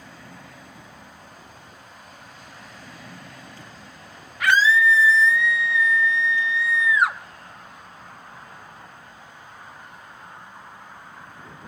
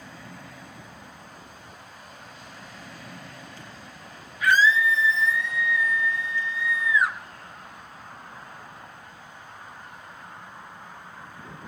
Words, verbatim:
(no speech)